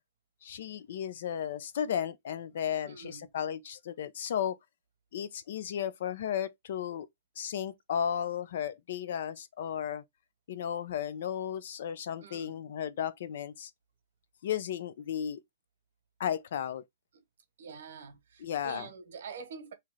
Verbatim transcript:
She is a student and then she's Mm-mm. a college student. So it's easier for her to sync all her datas or you know her notes or Mm. something, her documents using the iCloud. Yeah. Yeah. And I I think for